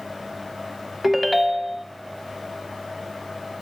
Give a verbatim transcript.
(no speech)